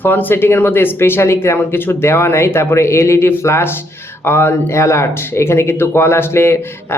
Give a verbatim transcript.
Font setting এর মধ্যে specially তেমন কিছু দেওয়া নাই। তারপরে এলইডি ফ্ল্যাশ অল অ্যালার্ট, এখানে কিন্তু কল আসলে